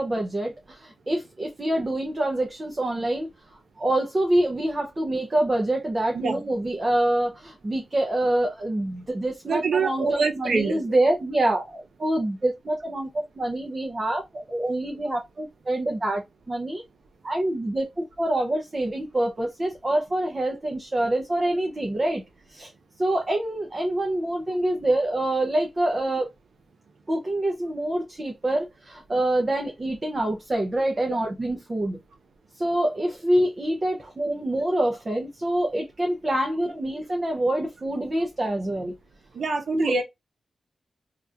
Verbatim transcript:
budget. If if we are doing transactions online, also we we have to make a budget that Yeah. no, we uh we can uh th- this So much we do not amount of money overspend. is there, yeah. So this much amount of money we have, only we have to spend that money, and this is for our saving purposes or for health insurance or anything, right? So, and and one more thing is there, uh, like uh, uh, cooking is more cheaper uh, than eating outside, right, and ordering food. So if we eat at home more often, so it can plan your meals and avoid food waste as well. Yeah, So totally.